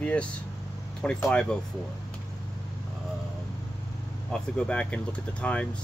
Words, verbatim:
Previous twenty-five oh four. Um, I'll have to go back and look at the times.